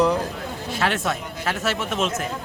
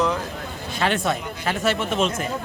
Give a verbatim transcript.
সাড়ে ছয় সাড়ে ছয় পর্যন্ত বলছে।